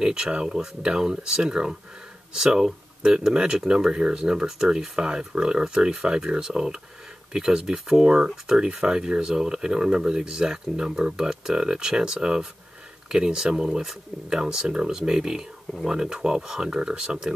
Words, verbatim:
a child with Down syndrome. So the, the magic number here is number thirty-five, really, or thirty-five years old. Because before thirty-five years old, I don't remember the exact number, but uh, the chance of getting someone with Down syndrome is maybe one in twelve hundred or something